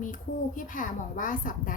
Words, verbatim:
มีคู่พี่แพรมองว่าสัปดาห์